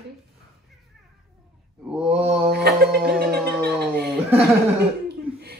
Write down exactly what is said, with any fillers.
Whoa.